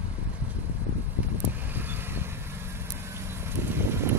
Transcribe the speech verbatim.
(no speech)